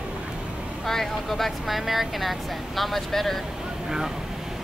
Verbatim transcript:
Alright, I'll go back to my American accent. Not much better. No.